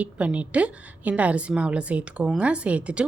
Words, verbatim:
Heat பண்ணிவிட்டு இந்த அரிசி மாவில் சேர்த்துக்கோங்க. சேர்த்துட்டு